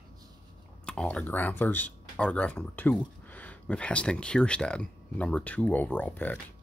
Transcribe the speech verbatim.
autograph. There's autograph number two. We have Heston Kjerstad, number two overall pick.